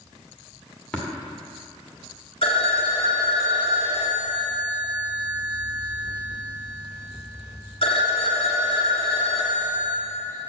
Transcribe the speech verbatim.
(no speech)